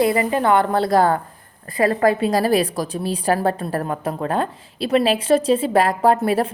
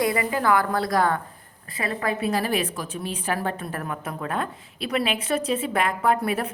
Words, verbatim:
లేదంటే నార్మల్గా self piping అని వేసుకోవచ్చు, మీ ఇష్టాన్ని బట్టి ఉంటుంది మొత్తం కూడా. ఇప్పుడు నెక్స్ట్ వచ్చేసి బ్యాక్ పార్ట్ మీద